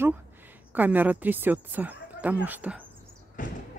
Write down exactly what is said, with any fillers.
Камера трясется, потому что